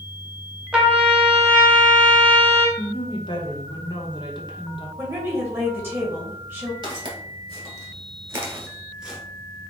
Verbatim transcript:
You knew me better, you would know that I depend on... When Ruby had laid the table, she'll...